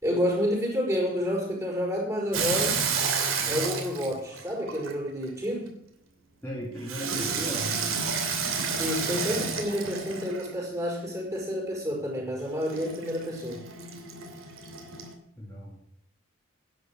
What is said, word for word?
Eu gosto muito de videogame, um dos jogos que eu tenho jogado mais agora é o Overwatch. Sabe aquele jogo de tiro? Tem, tem sempre primeira pessoa, tem uns personagens que são em terceira pessoa também, mas a maioria é em primeira pessoa.